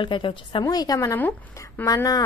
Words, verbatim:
అయితే వచ్చేసాము. ఇక మనము మన